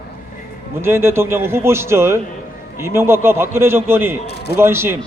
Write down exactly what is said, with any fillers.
문재인 대통령 후보 시절 이명박과 박근혜 정권이 무관심,